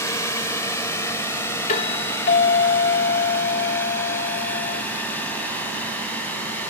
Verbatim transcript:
(no speech)